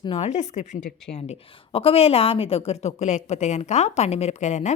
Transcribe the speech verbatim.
వాళ్ళు description check చేయండి. ఒకవేళ మీ దగ్గర తొక్కు లేకపోతే కనుక పండుమిరపకాయలైనా